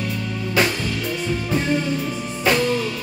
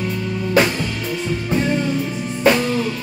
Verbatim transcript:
(no speech)